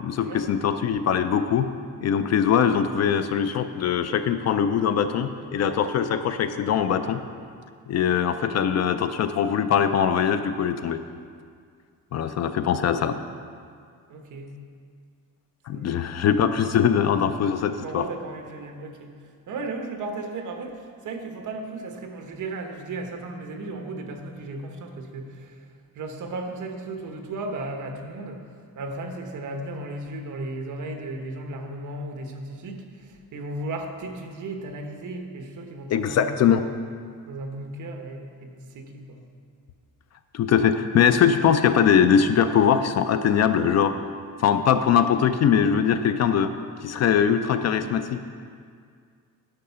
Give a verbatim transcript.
Sauf que c'est une tortue qui parlait beaucoup. Et donc les oies, elles ont trouvé la solution de chacune prendre le bout d'un bâton. Et la tortue, elle s'accroche avec ses dents au bâton. Et euh, en fait, la, la tortue a trop voulu parler pendant le voyage, du coup elle est tombée. Voilà, ça m'a fait penser à ça. Ok. J'ai pas plus d'infos sur cette histoire. Ouais, j'avoue, je le partagerai, mais après, c'est vrai qu'il ne faut pas non plus, ça serait, je dirais, je dis à certains de mes amis, en gros, des personnes qui j'ai confiance, parce que, genre, si t'en parles comme ça vite fait autour de toi, bah, à tout le monde, bah, le problème, c'est que ça va venir dans les yeux, dans les oreilles de, des gens de l'armement ou des scientifiques, et ils vont vouloir t'étudier, t'analyser, et je suis sûr qu'ils vont exactement dans un bunker et, et te disséquer, quoi. Tout à fait. Mais est-ce que tu penses qu'il n'y a pas des, des super pouvoirs qui sont atteignables, genre, enfin, pas pour n'importe qui, mais je veux dire quelqu'un de qui serait ultra charismatique?